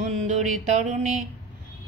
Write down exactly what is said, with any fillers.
সুন্দরী তরুণী